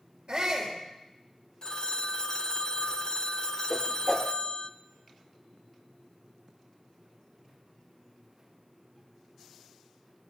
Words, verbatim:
Hey!